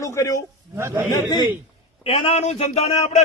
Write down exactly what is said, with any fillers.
કર્યું નથી. એના અનુસંધાને આપણે